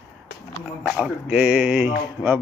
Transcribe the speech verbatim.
Oke, okay.